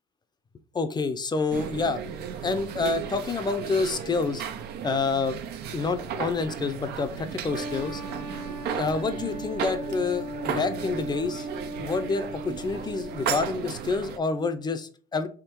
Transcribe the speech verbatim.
Okay, so yeah, and uh, talking about the skills, uh, not online skills but the practical skills. Uh, what do you think that uh, back in the days were there opportunities regarding the skills, or were just ev-